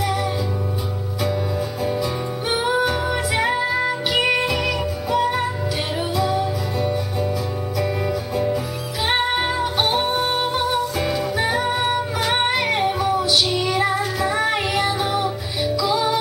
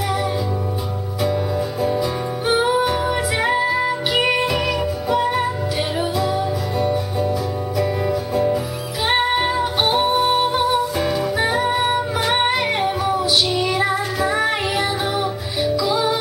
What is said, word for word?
(no speech)